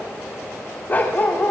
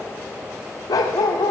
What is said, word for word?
(no speech)